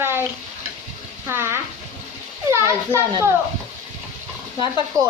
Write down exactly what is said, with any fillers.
อะไรหาร้านตะโกะร้านตะโกะ